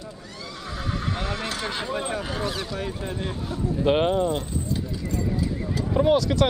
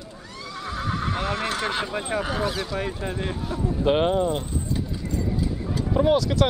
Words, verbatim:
La mine se făcea probe pe aici de... Da. Frumos, câți ani